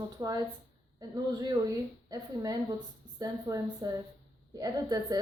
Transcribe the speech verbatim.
twice and no jury, every man would stand for himself. He added that there